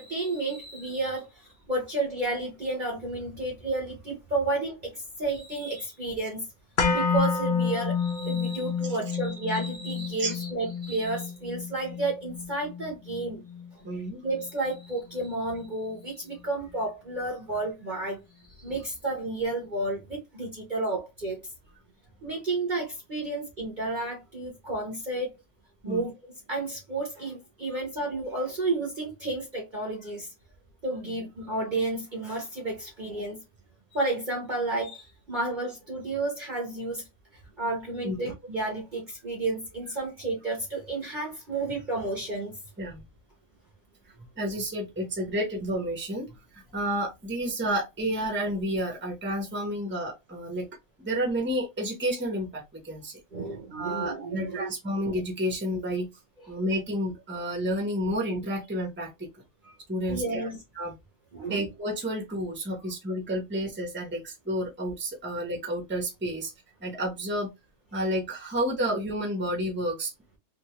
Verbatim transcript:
entertainment, V R, virtual reality, and augmented reality providing exciting experience because we are due to virtual reality games make players feels like they're inside the game. Games like Pokemon Go, which become popular worldwide, mix the real world with digital objects, making the experience interactive. Concert, movies, and sports ev- events are you also using things technologies to give audience immersive experience. For example, like Marvel Studios has used augmented reality experience in some theaters to enhance movie promotions. Yeah, as you said, it's a great information. Uh, these uh, A R and V R are transforming. Uh, uh, like there are many educational impact we can say. Uh, they're transforming education by making uh, learning more interactive and practical. Students can Yes. um, take virtual tours of historical places and explore outs, uh, like outer space and observe uh, like how the human body works